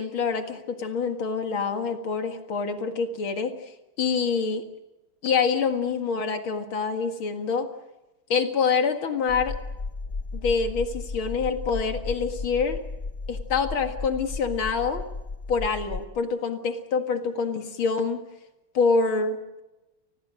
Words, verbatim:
ejemplo, ahora que escuchamos en todos lados, el pobre es pobre porque quiere. Y, y ahí lo mismo, ¿verdad? Que vos estabas diciendo, el poder de tomar de decisiones, el poder elegir, está otra vez condicionado por algo, por tu contexto, por tu condición, por,